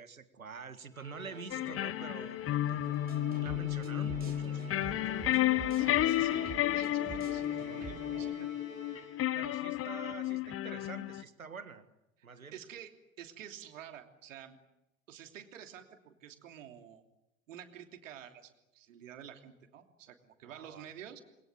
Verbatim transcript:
Ese cual, sí, pues no la he visto, ¿no? Pero la mencionaron mucho. Sí, sí, sí. De hecho, sí, pero sí está, sí está interesante, sí está buena, más bien. Es que, es que es rara, o sea, o sea, está interesante porque es como una crítica a la superficialidad de la gente, ¿no? O sea, como que va a los medios